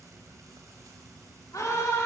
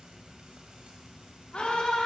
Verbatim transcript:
(no speech)